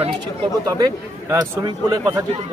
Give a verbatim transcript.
নিশ্চিত করব। তবে সুইমিং পুলের কথা যেহেতু